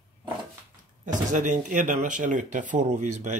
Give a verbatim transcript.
Ezt az edényt érdemes előtte forró vízbe